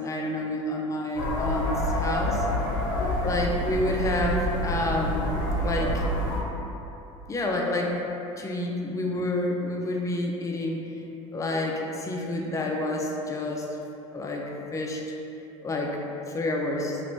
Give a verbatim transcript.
I remember on my aunt's house, like we would have um, like yeah, like like to eat. We were we would be eating like seafood that was just like fished like three hours